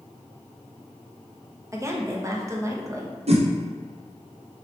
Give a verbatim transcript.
Again, they laughed delightfully.